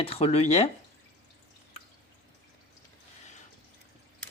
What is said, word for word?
mettre l'œillet.